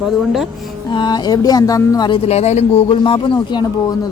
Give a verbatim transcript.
അപ്പോൾ അതുകൊണ്ട് എവിടെയാണ് എന്താണെന്നൊന്നും അറിയത്തില്ല. ഏതായാലും ഗൂഗിൾ മാപ്പ് നോക്കിയാണ് പോകുന്നത്.